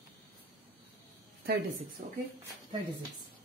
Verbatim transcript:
thirty-six. Okay, thirty-six.